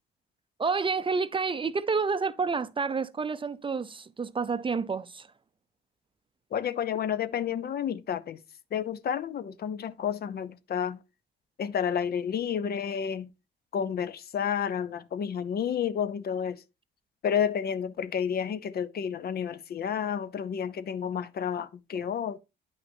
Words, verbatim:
Oye, Angélica, ¿y y qué te gusta hacer por las tardes? ¿Cuáles son tus, tus pasatiempos? Oye, oye, bueno, dependiendo de mis tardes. De gustarme, me gustan muchas cosas. Me gusta estar al aire libre, conversar, hablar con mis amigos y todo eso. Pero dependiendo, porque hay días en que tengo que ir a la universidad, otros días que tengo más trabajo que hoy.